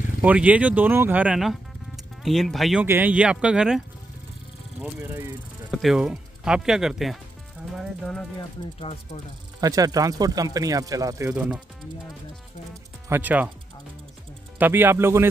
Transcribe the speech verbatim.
और ये जो दोनों घर है ना, ये भाइयों के हैं। ये आपका घर है? वो मेरा। ये करते हो आप? क्या करते हैं? हमारे दोनों की अपनी ट्रांसपोर्ट है। अच्छा, ट्रांसपोर्ट कंपनी आप चलाते हो दोनों? अच्छा, तभी आप लोगों ने